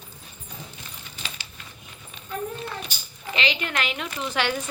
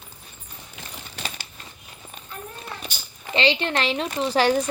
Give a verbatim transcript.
eight nine two sizes